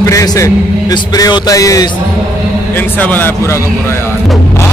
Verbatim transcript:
Spray से spray होता है ये इनसे बना है पूरा का पूरा यार।